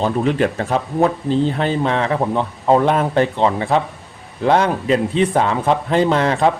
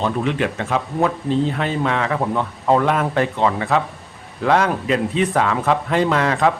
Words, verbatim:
ตอนดูเรื่องเด็ดนะครับงวดนี้ให้มาครับผมเนาะเอาล่างไปก่อนนะครับล่างเด่นที่สามครับให้มาครับ